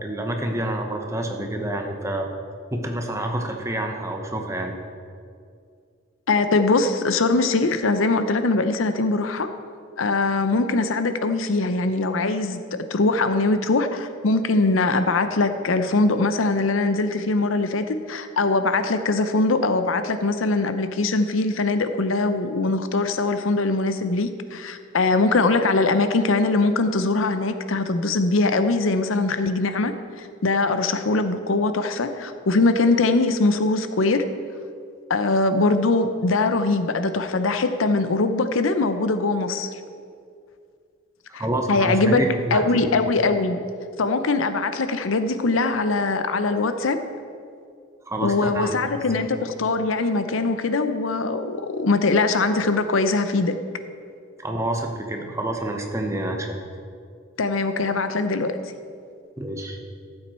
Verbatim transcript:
الأماكن دي أنا ما رحتهاش قبل كده يعني، أنت ممكن مثلا آخد خلفية عنها أو أشوفها يعني. آه طيب بص، شرم الشيخ زي ما قلت لك انا بقالي سنتين بروحها. آه ممكن اساعدك قوي فيها، يعني لو عايز ت- تروح او ناوي تروح ممكن ابعت لك الفندق مثلا اللي انا نزلت فيه المره اللي فاتت، او ابعت لك كذا فندق، او ابعت لك مثلا ابلكيشن فيه الفنادق كلها و- ونختار سوا الفندق المناسب ليك. آه ممكن اقول لك على الاماكن كمان اللي ممكن تزورها هناك هتتبسط بيها قوي، زي مثلا خليج نعمه، ده ارشحه لك بقوه، تحفه. وفي مكان تاني اسمه سوهو سكوير، آه برضو ده رهيب بقى، ده تحفة، ده حتة من أوروبا كده موجودة جوه مصر، خلاص أنا هستنيك هيعجبك قوي تبعتيلي. قوي قوي. فممكن أبعت لك الحاجات دي كلها على على الواتساب، خلاص و- تمام وأساعدك إن أنت مستني. تختار يعني مكان وكده، و- وما تقلقش، عندي خبرة كويسة هفيدك. أنا واثق في كده، خلاص أنا مستني يا شيخ. تمام، أوكي، هبعت لك دلوقتي. ماشي.